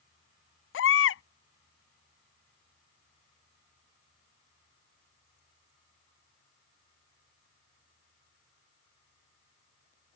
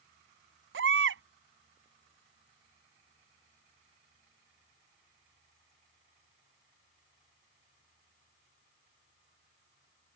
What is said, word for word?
(no speech)